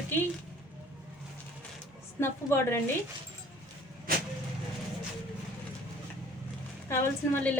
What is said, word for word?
Snuff border అండి. కావాల్సిన వాళ్ళు